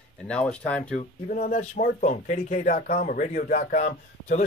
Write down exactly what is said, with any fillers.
And now it's time to, even on that smartphone, K D K dot com or radio dot com, to listen.